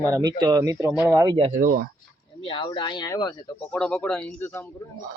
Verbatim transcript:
મારા મિત્રો મિત્રો મળવા આવી જશે. જો એમની આવડા અહીંયા આવ્યા છે તો પકોડો પકોડો ઇંતજામ કરો.